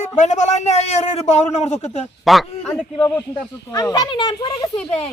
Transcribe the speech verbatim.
বাইনে বলাই না এর বাহুর নামার চোখেতে আমি কি বাবু চিন্তা করছ আমি জানি না আমি পড়ে গেছি বে